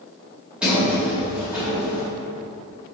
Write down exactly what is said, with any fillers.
(no speech)